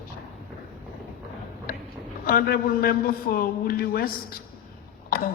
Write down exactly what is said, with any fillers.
Honorable Member for Woodley West.